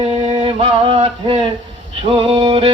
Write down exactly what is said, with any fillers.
মাঠে সুরে